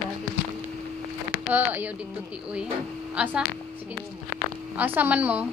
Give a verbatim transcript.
Oh, ayaw dito ti uy. Asa? Sige. Asa man mo?